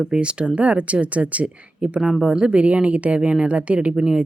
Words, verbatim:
Paste வந்து அரைச்சி வச்சாச்சு. இப்போ நம்ம வந்து பிரியாணிக்கு தேவையான எல்லாத்தையும் ரெடி பண்ணி வச்சு